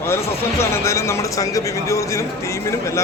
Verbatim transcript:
വളരെ സസ്പെൻസാണ്. എന്തായാലും നമ്മുടെ ചങ്ക് ബിബിൻ ജോർജിനും ടീമിനും എല്ലാ